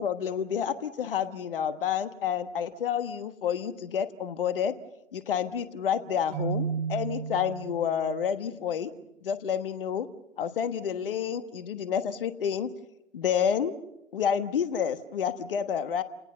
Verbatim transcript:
problem. We'll be happy to have you in our bank. And I tell you, for you to get onboarded, you can do it right there at home. Anytime you are ready for it, just let me know. I'll send you the link. You do the necessary things. Then we are in business. We are together, right?